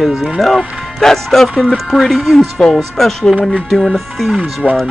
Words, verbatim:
because, you know, that stuff can be pretty useful, especially when you're doing a thieves run.